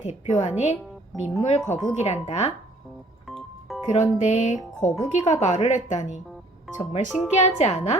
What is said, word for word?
대표하는 민물 거북이란다. 그런데 거북이가 말을 했다니 정말 신기하지 않아?